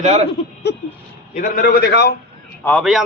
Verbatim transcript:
इधर इधर मेरे को दिखाओ। हाँ भैया